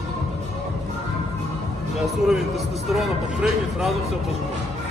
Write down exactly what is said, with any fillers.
Сейчас уровень тестостерона под прыгнет, сразу все пошло.